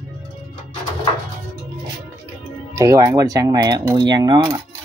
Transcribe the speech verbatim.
Thì các bạn bên xăng này nguyên nhân nó